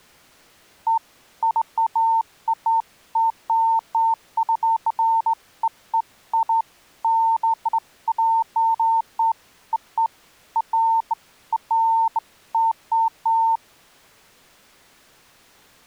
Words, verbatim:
(no speech)